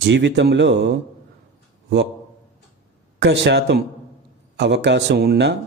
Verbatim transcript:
జీవితంలో ఒక్క శాతం అవకాశం ఉన్నా